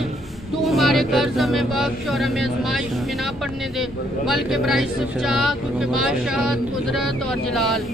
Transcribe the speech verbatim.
तू हमारे कर्ज में बख्श और हमें आजमाइश में ना पड़ने दे, बल्कि बराए सच्चा क्योंकि बादशाहत, कुदरत और जलाल